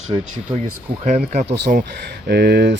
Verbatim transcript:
Czy to jest kuchenka, to są